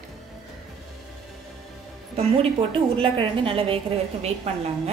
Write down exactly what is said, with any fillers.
இப்போ மூடி போட்டு உருளைக்கிழங்கு நல்லா வேகிற வரைக்கும் வெயிட் பண்ணலாங்க.